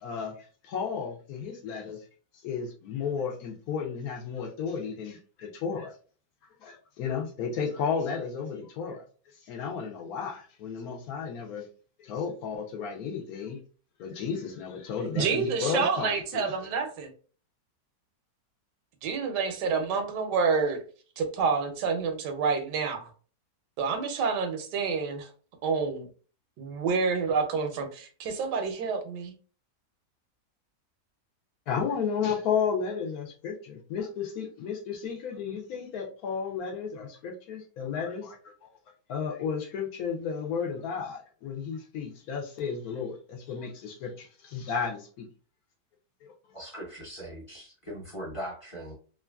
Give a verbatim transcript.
Uh, Paul, in his letters, is more important and has more authority than the Torah. You know, they take Paul's letters over the Torah. And I want to know why, when the Most High never told Paul to write anything, but Jesus never told him that. Jesus sure ain't tell him nothing. Jesus ain't said a mumbling word to Paul and tell him to write now. So I'm just trying to understand on where it's all coming from. Can somebody help me? I want to know how Paul letters are scripture. Mister Se- Mister Seeker, do you think that Paul letters are scriptures? The letters uh, or the scripture, the word of God, when he speaks, thus says the Lord. That's what makes the scripture. God is speaking. All scripture sage, given for doctrine